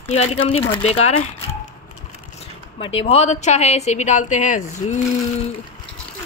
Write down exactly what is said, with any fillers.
ये वाली कंपनी बहुत बेकार है, बट ये बहुत अच्छा है, इसे भी डालते हैं।